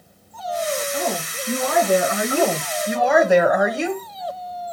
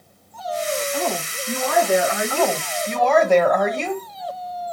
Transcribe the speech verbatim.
Oh, you are there, are you? Oh, you are there, are you?